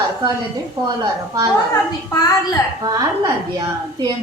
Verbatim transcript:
college parlour parlour parlour parlour Diya